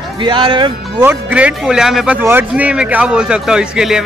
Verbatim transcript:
We are बहुत grateful यार, मेरे पास वर्ड्स नहीं, मैं क्या बोल सकता हूँ इसके लिए।